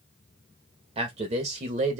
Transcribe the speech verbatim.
After this, he lay